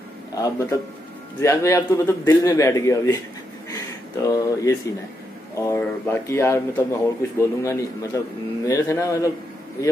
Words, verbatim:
आप मतलब ध्यान में आप तो मतलब दिल में बैठ गया अभी तो ये सीन है। और बाकी यार मतलब मैं और कुछ बोलूंगा नहीं, मतलब मेरे से ना मतलब